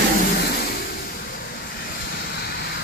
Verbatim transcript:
(no speech)